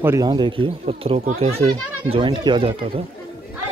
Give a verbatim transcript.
और यहाँ देखिए पत्थरों को कैसे जॉइंट किया जाता था।